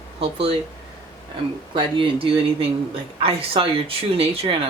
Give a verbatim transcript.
hopefully. I'm glad you didn't do anything. Like, I saw your true nature, and